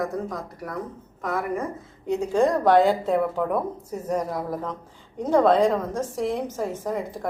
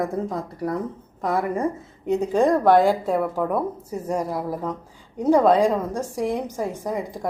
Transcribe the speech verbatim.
அதுன்னு பார்த்துக்கலாம். பாருங்கள், இதுக்கு வயர் தேவைப்படும், சிசர், அவ்வளோதான். இந்த வயரை வந்து சேம் சைஸாக எடுத்துக்க